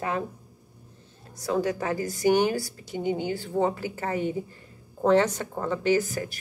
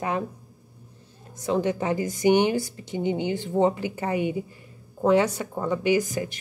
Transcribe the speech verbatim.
tá? São detalhezinhos pequenininhos, vou aplicar ele com essa cola B sete